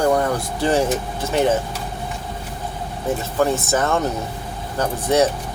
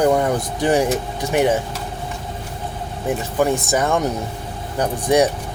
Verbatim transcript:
When I was doing it, it just made a made a funny sound, and that was it.